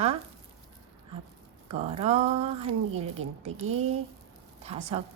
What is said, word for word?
앞걸어 한길긴뜨기 다섯